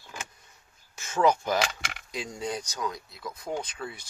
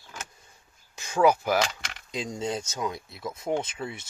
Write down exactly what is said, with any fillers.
proper in there tight. You've got four screws